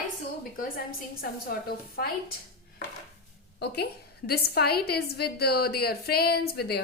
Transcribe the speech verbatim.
so because I'm seeing some sort of fight. Okay, this fight is with the, their friends, with their